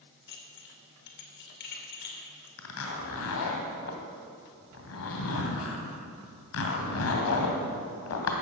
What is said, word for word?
(no speech)